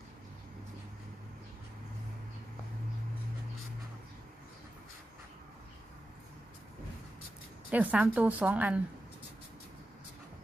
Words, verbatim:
เลขสามตัวสองอัน